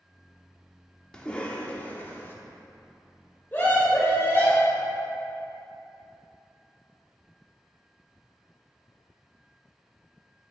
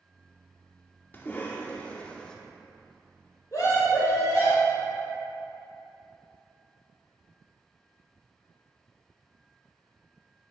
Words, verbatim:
(no speech)